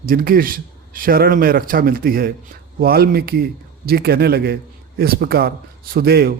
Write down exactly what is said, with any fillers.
जिनकी शरण में रक्षा मिलती है। वाल्मीकि जी कहने लगे, इस प्रकार सुदेव